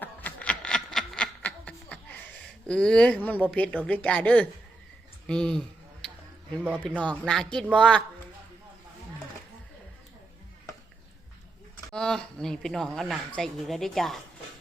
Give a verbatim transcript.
เออมันบ่เผ็ดดอกเด้อจ้าเด้อนี่เห็นบ่พี่น้องน่ากินบ่อ๋อนี่พี่น้องเอาน้ำใส่อีกแล้วเด้อจ้า